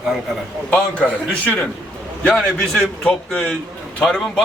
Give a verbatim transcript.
Ankara. Ankara. Düşünün. Yani bizim top, e, tarımın